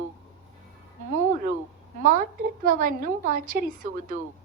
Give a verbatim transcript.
ಮೂರು. ಮಾತೃತ್ವವನ್ನು ಆಚರಿಸುವುದು.